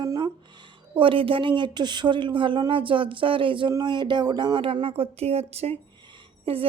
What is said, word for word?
ওর ইদানিং একটু শরীর ভালো না, জ্বর জ্বর, এই জন্য এটা ওটা আমার রান্না করতেই হচ্ছে। এই যে